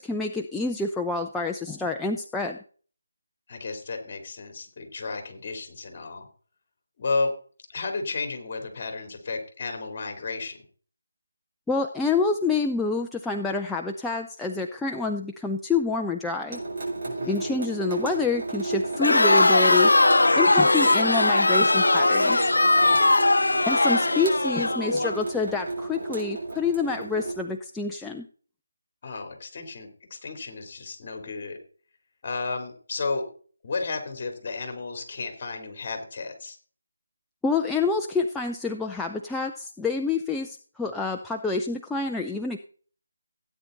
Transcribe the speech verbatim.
can make it easier for wildfires to start and spread. I guess that makes sense, the dry conditions and all. Well, how do changing weather patterns affect animal migration? Well, animals may move to find better habitats as their current ones become too warm or dry. Hmm. And changes in the weather can shift food availability, impacting animal migration patterns. And some species may struggle to adapt quickly, putting them at risk of extinction. Oh, extinction extinction is just no good. Um, so what happens if the animals can't find new habitats? Well, if animals can't find suitable habitats, they may face po- uh, population decline or even